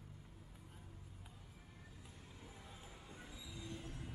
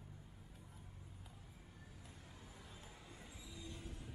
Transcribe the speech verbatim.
(no speech)